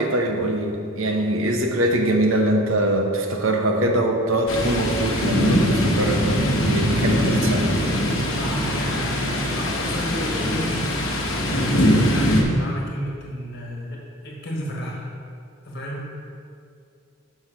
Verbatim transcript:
طيب قول لي يعني ايه الذكريات الجميلة اللي انت بتفتكرها كده وبتقعد تكون مبسوط لما بتفتكرها كأنك بتسمعها؟ بمعنى كلمة إن الكنز في الرحلة. أنت فاهم؟